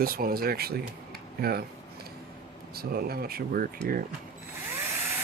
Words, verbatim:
This one is actually, yeah, so now it should work here.